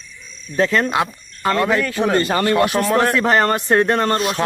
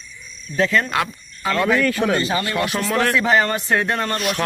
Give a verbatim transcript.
দেখেন আমি ভাই আমি অসুস্থ আছি ভাই, আমার ছেড়ে দেন, আমার